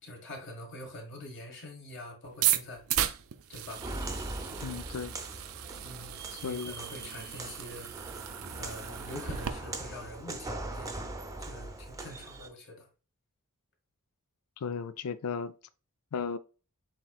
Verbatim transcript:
就是它可能会有很多的延伸意啊，包括现在，对吧？嗯，对。嗯，所以可能会产生一些，呃，有可能是会让人误解的地方，这个挺正常的，我觉得。对，我觉得，呃，